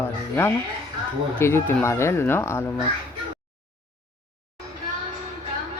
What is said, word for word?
ရနော်ကျေးဇူးတင်ပါတယ်လို့နော်အားလုံးပဲ